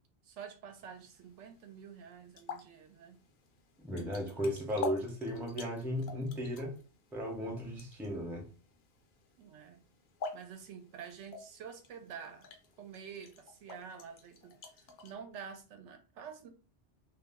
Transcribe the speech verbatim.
Só de passagem de cinquenta mil reais é muito dinheiro, né? Verdade, com esse valor já seria uma viagem inteira para algum outro destino, né? É. Mas assim, pra gente se hospedar, comer, passear lá dentro, não gasta nada. Quase